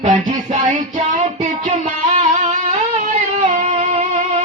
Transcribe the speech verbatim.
पंहिंजी साईं चौट चुमायो